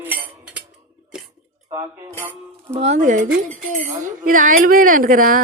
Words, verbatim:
బాగుంది కదా ఇది ఇది ఆయిల్ వేయడానికి రా